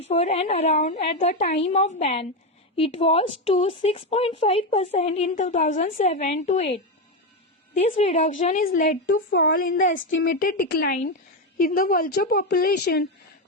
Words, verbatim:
before and around at the time of ban. It was to six point five percent in two thousand seven to eight. This reduction is led to fall in the estimated decline in the vulture population